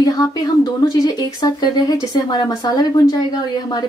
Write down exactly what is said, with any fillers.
यहाँ पे हम दोनों चीजें एक साथ कर रहे हैं, जिससे हमारा मसाला भी भुन जाएगा और ये हमारे